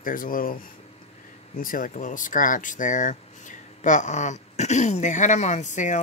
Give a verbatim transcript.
There's a little, you can see like a little scratch there. But um, they had them on sale.